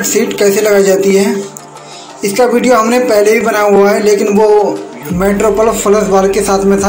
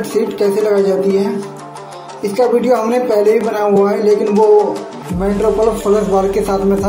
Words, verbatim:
Seat कैसे लगाई जाती है इसका वीडियो हमने पहले भी बनाया हुआ है, लेकिन वो मेट्रोपोलो प्लस बार के साथ में था।